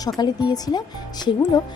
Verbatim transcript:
সকালে দিয়েছিলাম সেগুলো